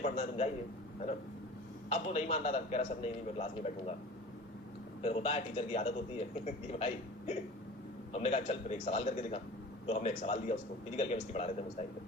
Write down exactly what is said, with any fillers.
पढ़ना है तुम जाइए, है ना। अब वो नहीं मान रहा था, कह रहा सर नहीं नहीं मैं क्लास में बैठूंगा। फिर होता है टीचर की आदत होती है कि भाई हमने कहा चल फिर एक सवाल करके दिखा, तो हमने एक सवाल दिया उसको, फिजिकल केमिस्ट्री पढ़ा रहे थे उस टाइम पे।